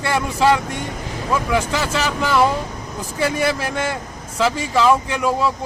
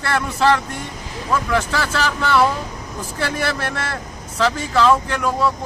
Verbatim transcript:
के अनुसार दी और भ्रष्टाचार ना हो, उसके लिए मैंने सभी गांव के लोगों को